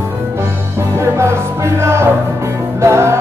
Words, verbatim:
There must be love, love.